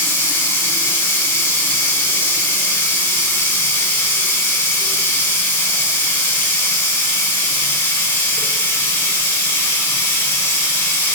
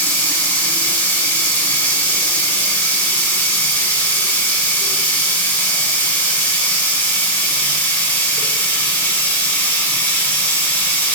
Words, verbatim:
(no speech)